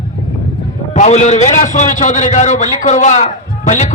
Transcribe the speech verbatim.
పావులూరు వీరాస్వామి చౌదరి గారు, బల్లికొరవ బల్లి